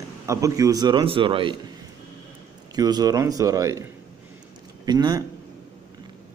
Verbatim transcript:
അപ്പോൾ Q zero zero ആയി, Q zero zero ആയി. പിന്നെ